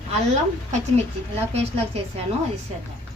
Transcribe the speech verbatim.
అల్లం పచ్చిమిర్చి ఇలా పేస్ట్ లాగా చేశాను, అది చేద్దాం.